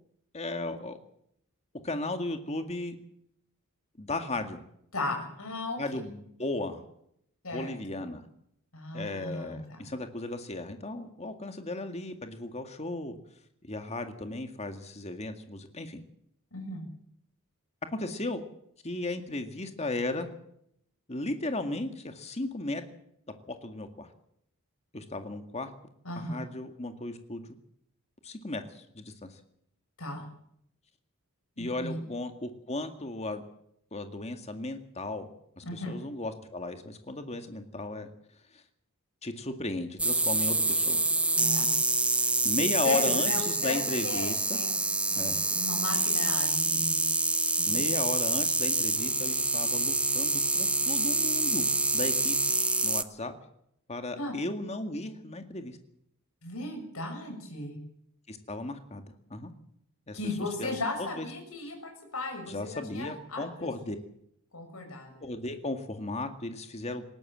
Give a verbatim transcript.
É o o canal do YouTube da rádio. Tá. Ah, Rádio ok. boa, Certo. boliviana, Ah, eh, em tá. Santa Cruz de la Sierra. Então, o alcance dela é ali pra divulgar o show, e a rádio também faz esses eventos musica enfim. Uhum. Aconteceu que a entrevista era literalmente a cinco metros da porta do meu quarto. Eu estava num quarto, a Aham. rádio montou o estúdio cinco metros de distância. Tá. E olha o quan o quanto a a doença mental as pessoas não Uhum. gostam de falar isso, mas quando a doença mental é te surpreende, te transforma em outra pessoa. É. Meia hora Sério? É o antes da cérebro é entrevista é é. uma máquina in in Meia hora antes da entrevista, eu estava lutando com todo mundo da equipe no WhatsApp, para Hã. eu não ir na entrevista. Verdade? Que estava marcada. Aham. E as Que pessoas você vieram já toda vez sabia que ia participar, e Já você já sabia, tinha ah, perfeito. concordei. Concordado. Concordei com o formato, eles fizeram